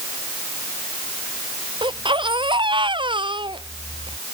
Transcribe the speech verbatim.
(no speech)